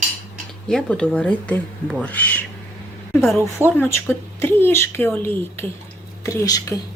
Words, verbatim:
я буду варити борщ. Беру формочку, трішки олійки, трішки